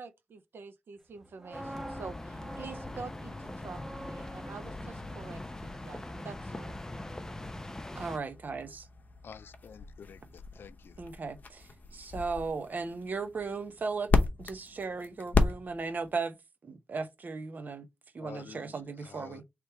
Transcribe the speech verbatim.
If there is this information, so please don't put on and I was just correct. That's all right, guys. I stand corrected. Thank you. Okay. So, and your room, Philip, just share your room, and I know Bev, after you want to, if you want to uh, share something before uh, we.